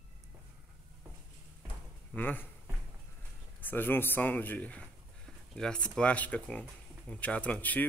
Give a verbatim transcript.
Hum? Essa junção de, de artes plásticas com um teatro antigo.